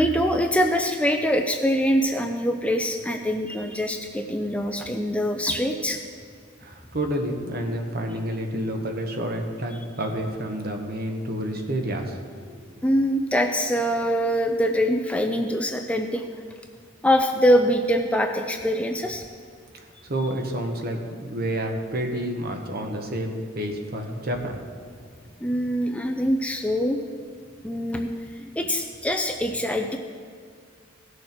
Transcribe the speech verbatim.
Me too. It's a best way to experience a new place. I think uh, just getting lost in the streets. Totally, and then finding a little local restaurant tucked away from the main tourist areas. Mm, that's uh, the dream, finding those authentic, off the beaten path experiences. So it sounds like we are pretty much on the same page for Japan. Mm, I think so. Mm, it's just exciting.